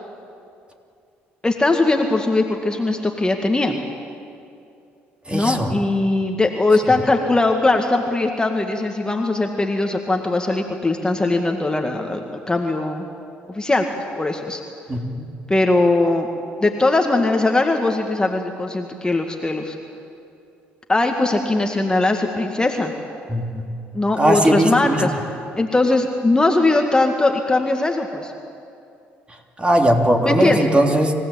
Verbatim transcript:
Están subiendo por subir porque es un stock que ya tenían, ¿no? Eso. Y de, o están calculando, claro, están proyectando y dicen si vamos a hacer pedidos a cuánto va a salir porque le están saliendo en dólar al cambio oficial, pues, por eso es. Uh-huh. Pero de todas maneras, agarras vos y te sabes de consciente que los que los hay, pues aquí Nacional hace Princesa, ¿no? Ah, otras sí, marcas. Entonces, no ha subido tanto y cambias eso, pues. Ah, ya, por lo menos entonces